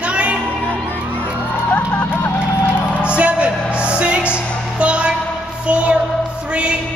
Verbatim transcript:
Nine, seven, six, five, four, three,